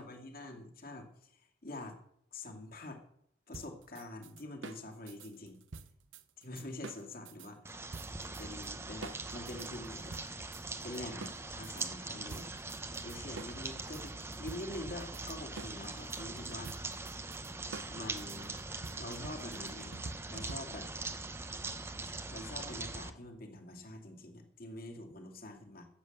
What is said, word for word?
ไปที่นั่นใช่แบบอยากสัมผัสประสบการณ์ที่มันเป็นซาฟารีจริงๆที่มันไม่ใช่สวนสัตว์หรือว่าเป็นเป็นมันเป็นคือเป็นแหล่งอาศัยของคนด้วยเอเชียนิดนิดก็นิดนิดนึงก็ก็โอเคแล้วผมรู้สึกว่ามันเราชอบแบบนั้นเราชอบแบบเราชอบบรรยากาศที่มันเป็นธรรมชาติจริงๆอ่ะที่ไม่ได้ถูกมนุษย์สร้างขึ้นมา